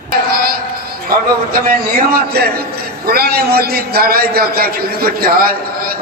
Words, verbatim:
সর্বপ্রথমে নিয়ম আছে, কোরআনে মজিদ দ্বারাই ব্যবসা শুরু করতে হয়।